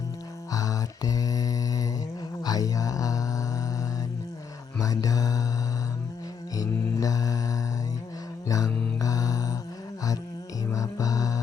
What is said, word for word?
Ate, hayaan, madam, inday, langga, at ima pa.